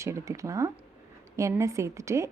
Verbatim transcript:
எடுத்துக்கலாம். எண்ணெய் சேர்த்துட்டு